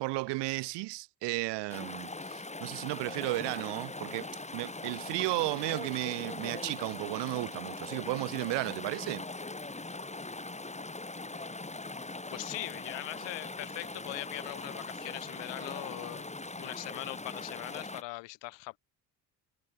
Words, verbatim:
por lo que me decís, eh, no sé si no prefiero verano, porque me, el frío medio que me, me achica un poco, no me gusta mucho. Así que podemos ir en verano, ¿te parece? Pues sí, y además es perfecto, podría pillar unas vacaciones en verano, una semana o un par de semanas para visitar Japón.